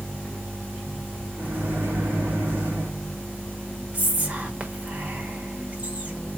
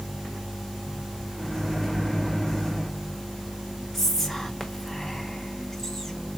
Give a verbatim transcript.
Subverse.